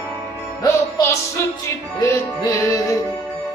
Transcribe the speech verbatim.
não posso te perder.